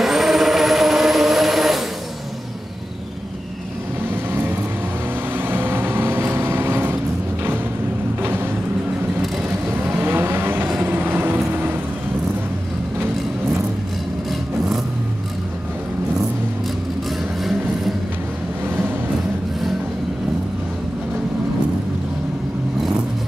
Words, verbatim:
(no speech)